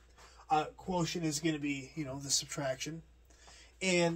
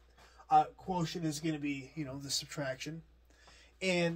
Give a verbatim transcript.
Uh, quotient is going to be, you know, the subtraction. And